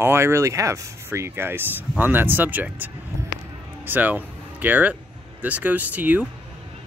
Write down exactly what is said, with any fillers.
all I really have for you guys on that subject. So, Garrett, this goes to you.